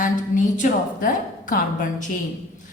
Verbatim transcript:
and nature of the carbon chain.